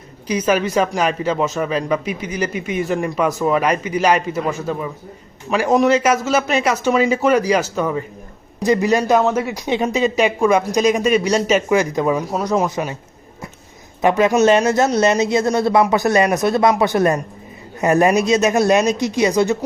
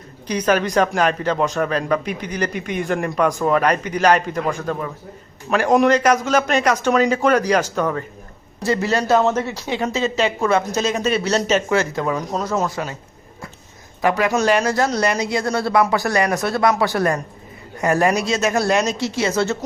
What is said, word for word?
কি সার্ভিসে আপনি আইপিটা বসাবেন, বা পিপি দিলে পিপি ইউজার নেম পাসওয়ার্ড, আইপি দিলে আইপিতে বসাতে পারবেন। মানে অনুর এই কাজগুলো আপনাকে কাস্টমার ইন্ডে করে দিয়ে আসতে হবে। যে বিলেনটা আমাদেরকে এখান থেকে ট্যাগ করবে, আপনি চাইলে এখান থেকে বিলেন ট্যাগ করে দিতে পারবেন, কোনো সমস্যা নেই। তারপরে এখন ল্যানে যান, ল্যানে গিয়ে যেন ওই যে বাম পাশে ল্যান আছে, ওই যে বাম পাশে ল্যান, হ্যাঁ ল্যানে গিয়ে দেখেন ল্যানে কী কী আছে, ওই যে